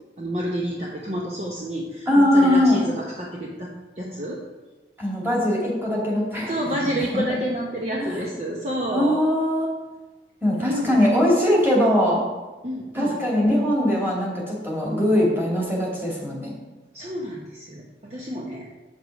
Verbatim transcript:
あのマルゲリータでトマトソースにモッツァレラチーズがかかってるやつ。あのバジルいっこだけ乗ってる。そう、バジルいっこだけ乗ってるやつです。そう。でも確かに美味しいけど、うん、確かに日本ではなんかちょっと具いっぱい乗せがちですもんね。そうなんですよ。私もね。